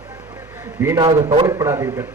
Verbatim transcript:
வீணாக கவலைப்படாதீர்கள்.